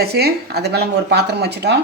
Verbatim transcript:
அது மேலே ஒரு பாத்திரம் வச்சுட்டோம்.